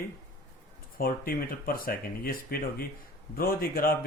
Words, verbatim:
Forty metre पर second, ये speed होगी। Draw the graph